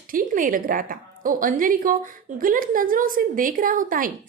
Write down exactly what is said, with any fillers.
ठीक नहीं लग रहा था। वो अंजलि को गलत नजरों से देख रहा हो ताई।